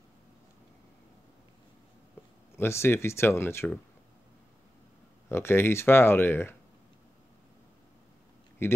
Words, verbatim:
Let's see if he's telling the truth. Okay, he's foul there.